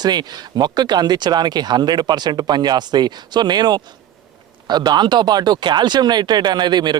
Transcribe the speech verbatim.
ని మొక్కకి అందించడానికి హండ్రెడ్ పర్సెంట్ పనిచేస్తాయి. సో నేను దాంతోపాటు కాల్షియం నైట్రేట్ అనేది మీరు